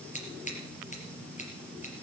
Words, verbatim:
(no speech)